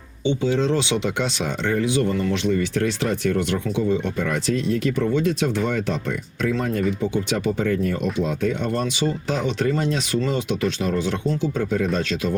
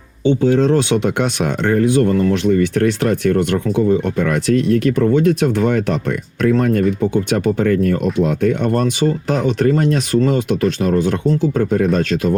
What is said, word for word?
У ПРРО «Сотакаса» реалізовано можливість реєстрації розрахункових операцій, які проводяться в два етапи – приймання від покупця попередньої оплати авансу та отримання суми остаточного розрахунку при передачі товару